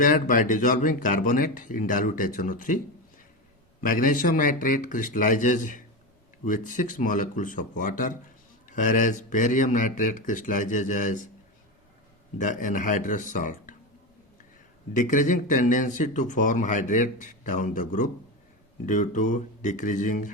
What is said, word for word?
prepared by dissolving carbonate in dilute H N O three. Magnesium nitrate crystallizes with six molecules of water, whereas barium nitrate crystallizes as the anhydrous salt. Decreasing tendency to form hydrate down the group due to decreasing